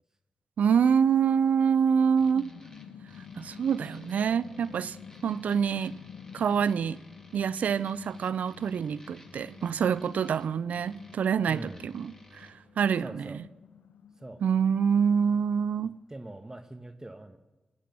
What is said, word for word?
うーん。あ、そうだよね。やっぱ、しほんとに川に野生の魚を取りに行くって、ま、そういうことだもんね。取れない時うん。もあるよそうそね。う。うーそうん。でも、まあ、日によっては、あの